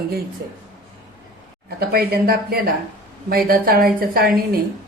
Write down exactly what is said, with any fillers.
घ्यायचंय. आता पहिल्यांदा आपल्याला मैदा चाळायच्या चाळणीने